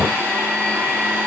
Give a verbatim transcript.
(no speech)